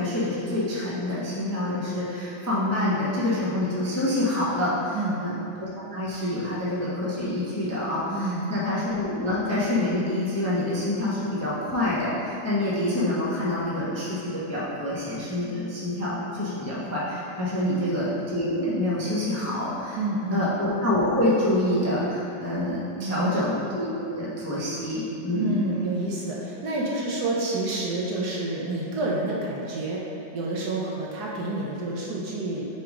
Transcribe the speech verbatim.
是也是最沉的，心跳也是放慢的，这个时候你就休息好了。嗯。嗯，说它还是有它的这个科学依据的啊。嗯。那它说五呢，在睡眠的第一阶段，你的心跳是比较快的，那你也的确能够看到那个数据的表格，显示你的心跳确实比较快。他说你这个这个没没有休息好。嗯。呃，我那我会注意的，呃，调整我这一天的作息，嗯。嗯，有意思。那也就是说，其实就是你个人的感觉，有的时候和他给你的这个数据